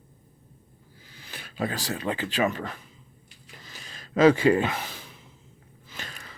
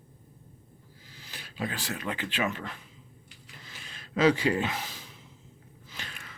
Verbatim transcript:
Like I said, like a jumper. Okay.